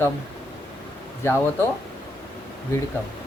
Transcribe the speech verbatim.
विडकम जावं तो विडकम.